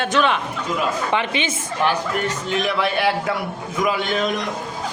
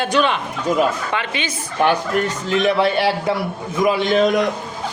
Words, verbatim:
জোড়া জোড়া per piece পাঁচ পিস নিলে ভাই একদম জোড়া নিলে হলো